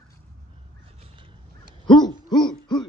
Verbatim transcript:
Hoo, hoo, hoo.